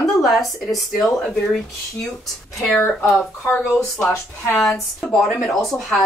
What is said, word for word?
Nonetheless, it is still a very cute pair of cargo slash pants. At the bottom, it also has